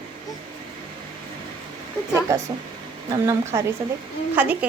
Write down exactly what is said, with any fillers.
देखो नम नम खा रही से देख खा दी के